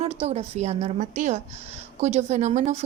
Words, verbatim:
ortografía normativa, cuyo fenómeno fue